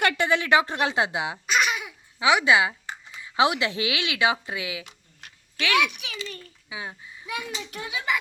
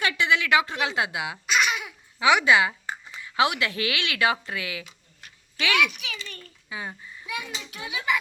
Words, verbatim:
ಕಟ್ಟದಲ್ಲಿ doctor ಕಲ್ತದ್ದ? ಹೌದಾ ಹೌದಾ ಹೇಳಿ ಡಾಕ್ಟ್ರೇ ಹೇಳಿ. ಹಾಂ